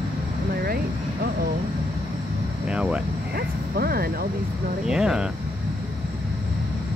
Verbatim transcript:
Am I right? Uh-oh. Now what? That's fun, all these nautical Yeah. things.